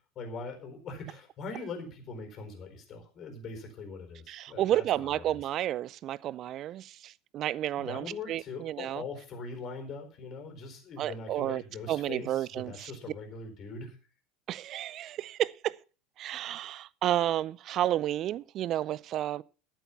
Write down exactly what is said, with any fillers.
Like, why why are you letting people make films about you still? It's basically what it is. Well, That what that's about what it Michael is. Myers? Michael Myers? Nightmare on That Elm would work Street, too. you A know? all three lined up, you know? Just Uh, then I can or make so many Ghostface, but that's versions, just a y regular dude. Um, Halloween, you know, with, uh